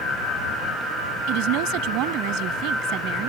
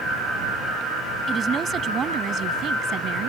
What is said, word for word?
It is no such wonder as you think, said Mary.